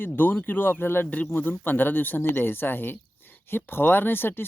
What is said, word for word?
दोन किलो आपल्याला ड्रीपमधून पंधरा दिवसांनी द्यायचं आहे. हे फवारणीसाठी